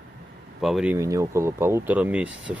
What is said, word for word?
по времени около полутора месяцев.